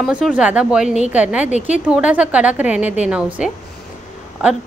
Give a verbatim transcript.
मसूर ज़्यादा बॉईल नहीं करना है, देखिए थोड़ा सा कड़क रहने देना उसे। और